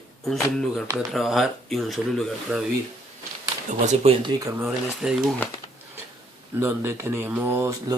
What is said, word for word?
un solo lugar para trabajar y un solo lugar para vivir, lo cual se puede identificar mejor en este dibujo, donde tenemos los